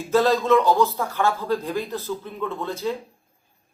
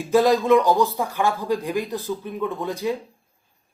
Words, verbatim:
বিদ্যালয়গুলোর অবস্থা খারাপ হবে ভেবেই তো সুপ্রিম কোর্ট বলেছে